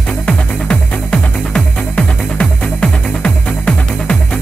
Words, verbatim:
(no speech)